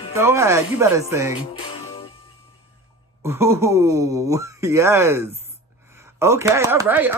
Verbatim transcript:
Go ahead. You better sing. Ooh, yes. Okay, all right.